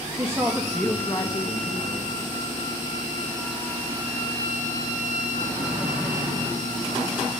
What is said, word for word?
We saw the field riding.